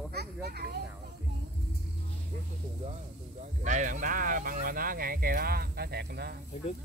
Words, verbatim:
Đây là đá băng qua đó, ngay cây đó, đá sẹt đó.